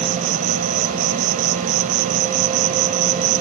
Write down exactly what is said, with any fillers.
(no speech)